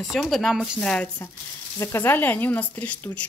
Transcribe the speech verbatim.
Семга нам очень нравится. Заказали они у нас три штучки.